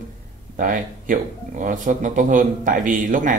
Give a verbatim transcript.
Đấy, hiệu suất nó tốt hơn, tại vì lúc này